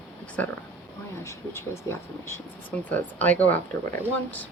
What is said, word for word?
et cetera. Oh yeah, I should reach you guys the affirmations. This one says, I go after what I want.